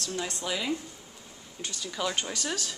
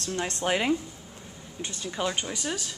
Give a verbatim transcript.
Some nice lighting, interesting color choices.